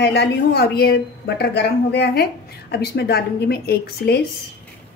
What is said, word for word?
फैला ली हूँ और ये बटर गर्म हो गया है। अब इसमें डालूंगी मैं एक स्लेस